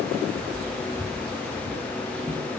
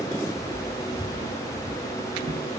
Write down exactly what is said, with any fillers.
(no speech)